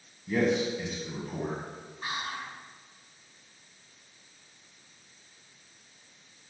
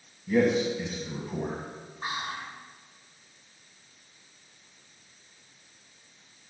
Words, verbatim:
Yes, answered the reporter.